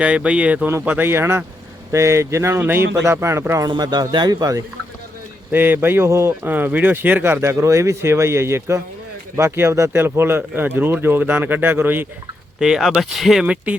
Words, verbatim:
ਚਾਹੇ ਬਈ ਇਹ ਤੁਹਾਨੂੰ ਪਤਾ ਹੀ ਹੈ ਹਨਾ। ਤੇ ਜਿਨ੍ਹਾਂ ਨੂੰ ਨਹੀਂ ਪਤਾ ਭੈਣ ਭਰਾਵਾਂ ਨੂੰ ਮੈਂ ਦੱਸ ਦਿਆਂ ਵੀ ਪਾ ਦੇ ਤੇ ਬਈ ਉਹ ਵੀਡੀਓ ਸ਼ੇਅਰ ਕਰ ਦਿਆ ਕਰੋ, ਇਹ ਵੀ ਸੇਵਾ ਹੀ ਹੈ ਜੀ ਇੱਕ। ਬਾਕੀ ਆਪਦਾ ਤਿਲ ਫੁੱਲ ਜ਼ਰੂਰ ਯੋਗਦਾਨ ਕੱਢਿਆ ਕਰੋ ਜੀ। ਤੇ ਆ ਬੱਚੇ ਮਿੱਟੀ